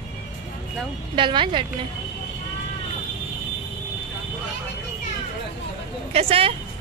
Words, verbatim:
डलवाएं चटनी कैसा है?